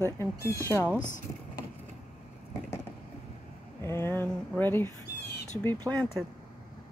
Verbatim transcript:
the empty shells and ready to be planted.